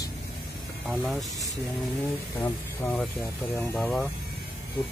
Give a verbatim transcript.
panas yang ini dengan tukang radiator yang bawah